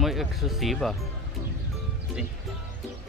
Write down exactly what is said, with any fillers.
Muy exclusiva. Sí.